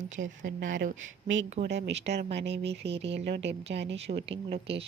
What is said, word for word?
చేస్తున్నారు. మీకు కూడా మిస్టర్ మనీవి సీరియల్లో డెబ్జాని షూటింగ్ లొకేషన్